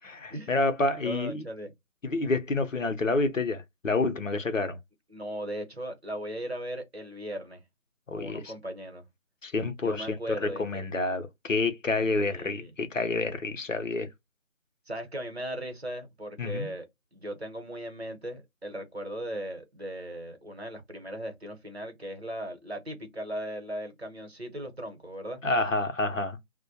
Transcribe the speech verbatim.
Mira, papá, y, Cónchale. y, y Destino Final, ¿te la viste ya? La última que sacaron. No, de hecho, la voy a ir a ver el viernes con Oye, unos es compañeros. cien Yo por me ciento acuerdo, ¿viste? recomendado. Qué cague de ri, Sí. qué cague de risa, viejo. Sabes que a mí me da risa eh, Ujú. porque yo tengo muy en mente el recuerdo de, de una de las primeras de Destino Final, que es la, la típica, la, de, la del camioncito y los troncos, ¿verdad? Ajá, ajá.